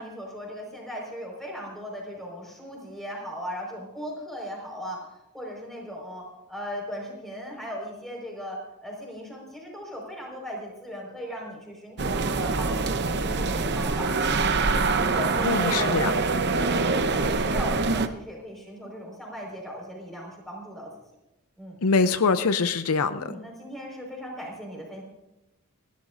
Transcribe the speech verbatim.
你所说，这个现在其实有非常多的这种书籍也好啊，然后这种播客也好啊，或者是那种呃短视频，还有一些这个呃心理医生，其实都是有非常多外界资源可以让你去寻求这个帮助。是这样。其实也可以寻求这种向外界找一些力量去帮助到自己。嗯，没错，确实是这样的。那今天是非常感谢你的分享。